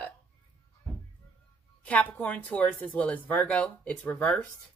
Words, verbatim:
Capricorn, Taurus, as well as Virgo. It's reversed.